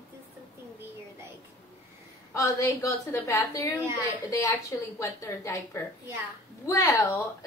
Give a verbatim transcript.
do something weird, like. Oh, they go to the bathroom? Yeah. They, they actually wet their diaper. Yeah. Well...